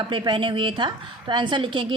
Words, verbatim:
कपड़े पहने हुए था। तो आंसर लिखेंगे